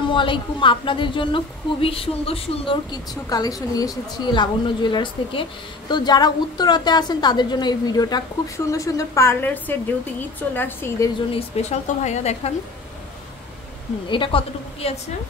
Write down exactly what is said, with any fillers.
আসসালামাইকুম, আপনাদের জন্য খুবই সুন্দর সুন্দর কিছু কালেকশন নিয়ে এসেছি লাবণ্য জুয়েলার্স থেকে। তো যারা উত্তরাতে আছেন তাদের জন্য এই ভিডিওটা। খুব সুন্দর সুন্দর পার্লার সেট, যেহেতু ঈদ চলে আসছে, ঈদের জন্য স্পেশাল। তো ভাইয়া দেখান, হুম এটা কতটুকু কি আছে?